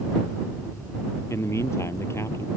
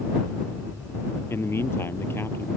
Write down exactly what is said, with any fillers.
In the meantime, the captain